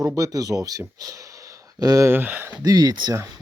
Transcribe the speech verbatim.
робити зовсім. Е, дивіться,